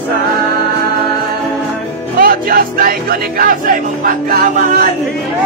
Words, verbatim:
O Diyos na ikaw ni sa imong pagkamahal.